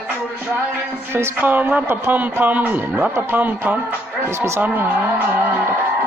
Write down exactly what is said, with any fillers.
Face palm, rappa pum pum, rappa pum pum. This was on me.